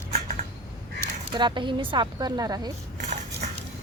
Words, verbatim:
तर आता ही मी साफ करणार आहे.